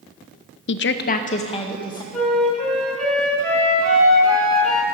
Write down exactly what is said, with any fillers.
He jerked back his head.